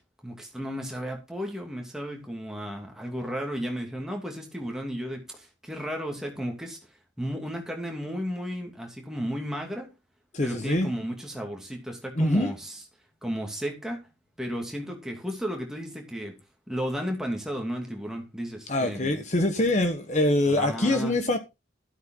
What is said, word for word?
como que esto no me sabe a pollo, me sabe como a algo raro. Y ya me dijeron, no, pues es tiburón. Y yo de, qué raro, o sea, como que es mu- una carne muy, muy, así como muy magra, Sí, pero sí, tiene sí. como mucho saborcito, está como, Ujú. s- como seca, pero siento que justo lo que tú dijiste que lo dan empanizado, ¿no? El tiburón, dices. Ah, ok. em, Sí, sí, sí. en el- aquí es muy ah, fan.